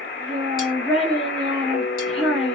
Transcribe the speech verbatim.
You're running out of time.